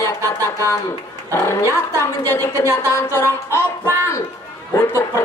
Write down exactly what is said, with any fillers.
Saya katakan ternyata menjadi kenyataan seorang opang untuk